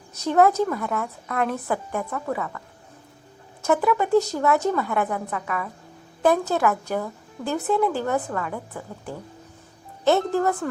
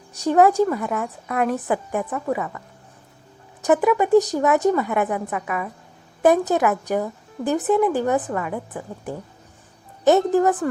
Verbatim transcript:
शिवाजी महाराज आणि सत्याचा पुरावा. छत्रपती शिवाजी महाराजांचा काळ, त्यांचे राज्य दिवसेंदिवस वाढत होते. एक दिवस